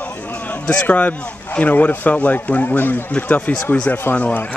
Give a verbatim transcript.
Describe, you know, what it felt like when, when McDuffie squeezed that final out.